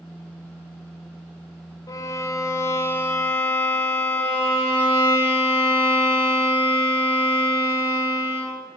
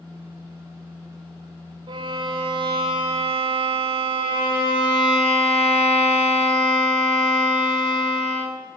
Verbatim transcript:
(no speech)